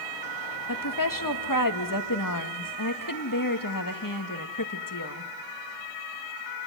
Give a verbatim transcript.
But professional pride was up in arms, and I couldn't bear to have a hand in a crooked deal.